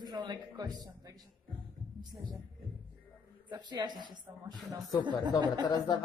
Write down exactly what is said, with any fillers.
dużą lekkością, także myślę, że zaprzyjaźnię się z tą maszyną. Super, dobra, teraz dawaj.